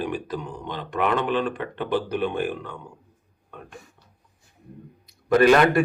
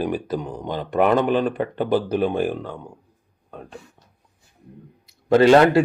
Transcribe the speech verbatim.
నిమిత్తము మన ప్రాణములను పెట్టబద్దులమై ఉన్నాము అంట. మరి ఇలాంటి